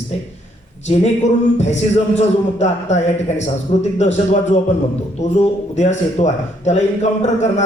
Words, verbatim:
जेणेकरून फॅसिझमचा जो मुद्दा आता या ठिकाणी सांस्कृतिक दहशतवाद जो आपण म्हणतो तो जो उदयास येतो आहे त्याला एन्काउंटर करणार